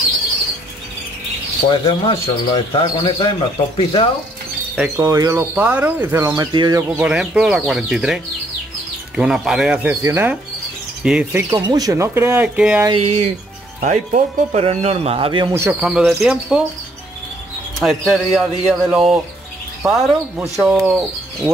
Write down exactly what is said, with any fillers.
Pues esos machos los está con esa hembra todos pisados. He cogido los paros y se los he metido yo, por ejemplo, la cuarenta y tres, que es una pareja excepcional. Y cinco muchos, no creáis que hay hay poco, pero es normal. Había muchos cambios de tiempo. Este día a día de los paros, muchos